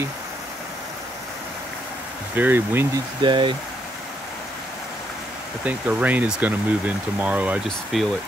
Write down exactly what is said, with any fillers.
It's very windy today. I think the rain is going to move in tomorrow. I just feel it.